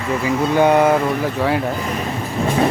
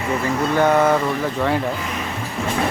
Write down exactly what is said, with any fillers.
जो वेंगुर्ला रोडला जॉईंट आहे